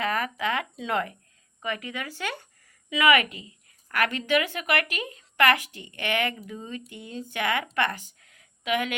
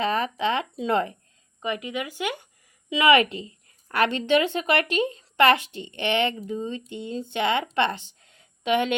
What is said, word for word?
সাত আট নয়, কয়টি ধরেছে? নয়টি। আবির ধরেছে কয়টি? পাঁচটি। এক দুই তিন চার পাঁচ। তাহলে